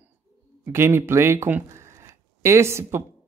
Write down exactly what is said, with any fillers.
gameplay com esse